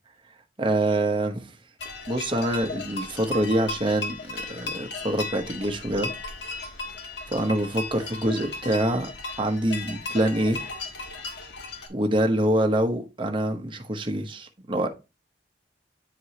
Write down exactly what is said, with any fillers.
آه بص انا الفترة دي عشان آه، الفترة بتاعت الجيش وكده. فانا بفكر في الجزء بتاع عندي بلان ايه. وده اللي هو لو انا مش هخش جيش، لو